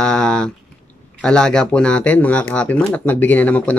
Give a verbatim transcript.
uh, alaga po natin mga ka-Happy Man, at nagbigay na naman po ng